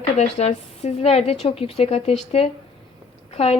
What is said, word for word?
Arkadaşlar sizler de çok yüksek ateşte kaynatın.